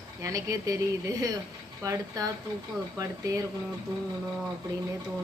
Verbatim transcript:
எனக்கே தெரியுது, படுத்தா தூக்கம் படுத்தே இருக்கணும் தூங்கணும் அப்படின்னே தோணும்.